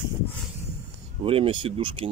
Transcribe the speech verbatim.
Время сидушки